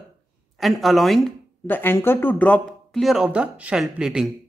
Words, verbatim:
and allowing the anchor to drop clear of the shell plating.